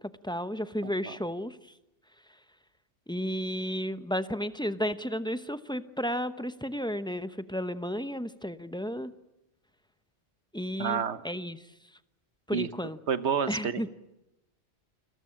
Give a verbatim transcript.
capital, já fui ver shows. E basicamente isso. Daí, tirando isso, eu fui para o exterior, né? Fui para Alemanha, Amsterdã, e Ah, é isso, por e enquanto. foi boa a experiência?